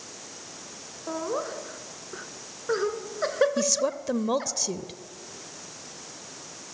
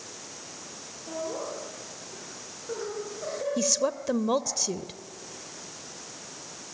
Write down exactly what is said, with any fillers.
He swept the multitude.